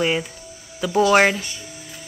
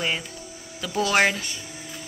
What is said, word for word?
with the board